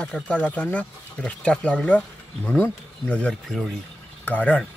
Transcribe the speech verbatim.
करता जाताना रस्त्यात लागलं म्हणून नजर फिरवली. कारण